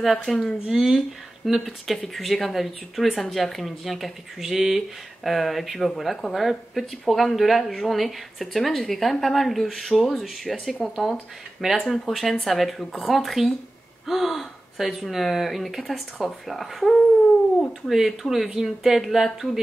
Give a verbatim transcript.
L'après-midi, notre petit café Q G comme d'habitude, tous les samedis après-midi, un café Q G. Euh, et puis bah voilà quoi, voilà le petit programme de la journée. Cette semaine j'ai fait quand même pas mal de choses, je suis assez contente. Mais la semaine prochaine ça va être le grand tri. Oh, ça va être une, une catastrophe là. Ouh, tous les, tout le Vinted là, tous les...